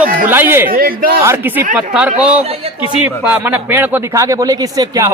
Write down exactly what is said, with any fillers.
तो बुलाइए और किसी पत्थर को किसी माने पेड़ को दिखा के बोले कि इससे क्या हो